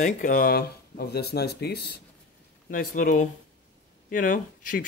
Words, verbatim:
think uh, of this nice piece. Nice little, you know, cheap